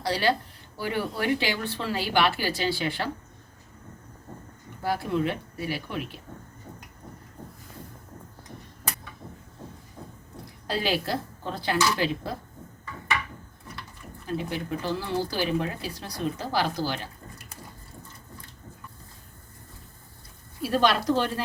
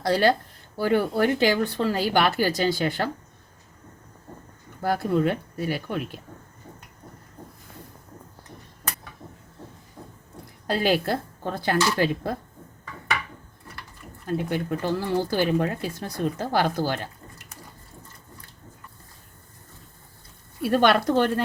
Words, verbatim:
അതിൽ ഒരു ഒരു ടേബിൾ സ്പൂൺ നെയ്യ് ബാക്കി വെച്ചതിന് ശേഷം ബാക്കി മുഴുവൻ ഇതിലേക്ക് ഒഴിക്കാം. അതിലേക്ക് കുറച്ച് അണ്ടിപ്പരിപ്പ് അണ്ടിപ്പരിപ്പിട്ട് ഒന്ന് മൂത്ത് വരുമ്പോൾ കിസ്മിസ് ഇട്ട് വറുത്ത് കോരാം. ഇത് വറുത്ത് കോരുന്ന